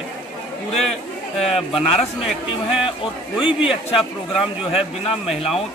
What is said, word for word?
पूरे बनारस में एक्टिव हैं और कोई भी अच्छा प्रोग्राम जो है बिना महिलाओं